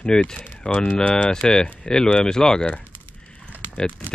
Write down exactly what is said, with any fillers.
nüüd on see ellujäämislaager, et